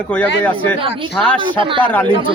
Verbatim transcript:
কইয়া কই আছে সাত সাতটা রানিং